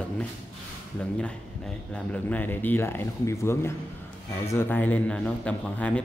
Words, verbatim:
lửng này, lửng như này, đấy, làm lửng này để đi lại nó không bị vướng nhá. Đấy, giơ tay lên là nó tầm khoảng hai mét